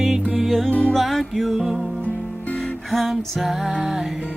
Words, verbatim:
ก็ยังรักอยู่ห้ามใจ